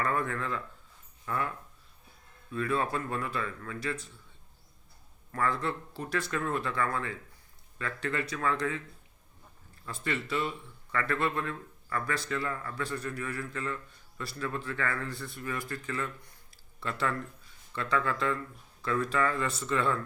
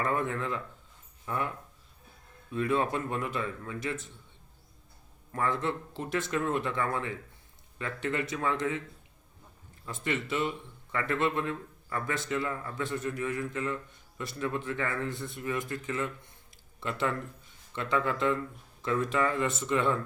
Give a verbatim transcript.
आढावा घेणारा हा व्हिडिओ आपण बनवत आहे. म्हणजेच मार्ग कुठेच कमी होता कामा नये. प्रॅक्टिकलचे मार्गही असतील तर काटेकोरपणे अभ्यास केला, अभ्यासाचे नियोजन केलं, प्रश्नपत्रिका ॲनालिसिस व्यवस्थित केलं, कथन कथाकथन कविता रसग्रहण